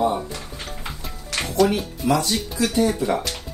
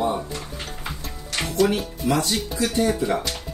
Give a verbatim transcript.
ここにマジックテープが